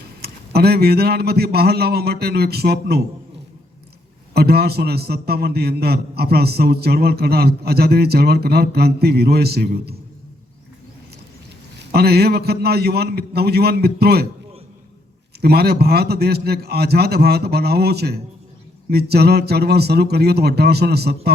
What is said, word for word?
અને વેદનામાંથી બહાર લાવવા માટેનું એક સ્વપ્ન અઢારસો ને સત્તાવન ની અંદર આપણા સૌ ચળવળ કરનાર આઝાદીની ચળવળ કરનાર ક્રાંતિવીરોએ સેવ્યું હતું. અને એ વખતના યુવાન નવયુવાન મિત્રોએ કે મારે ભારત દેશને એક આઝાદ ભારત બનાવવો છે ની ચળવળ ચળવળ શરૂ કરી તો અઢારસો ને સત્તાવન